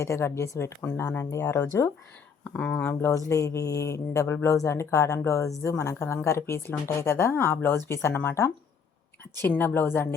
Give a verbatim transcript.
అయితే కట్ చేసి పెట్టుకున్నానండి. ఆ రోజు బ్లౌజులు ఇవి డబుల్ బ్లౌజ్ అండి, కాటన్ బ్లౌజ్, మన కలంకారీ పీసులు ఉంటాయి కదా, ఆ బ్లౌజ్ పీస్ అన్నమాట. చిన్న బ్లౌజ్ అండి.